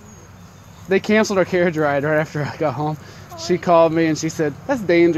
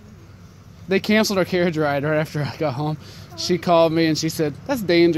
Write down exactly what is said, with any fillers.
They canceled our carriage ride right after I got home. She called me and she said, that's dangerous.